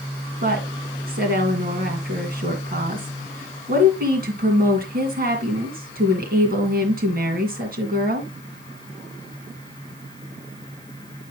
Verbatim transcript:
But, said Eleanor after a short pause, would it be to promote his happiness, to enable him to marry such a girl?